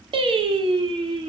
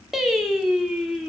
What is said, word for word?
Beep.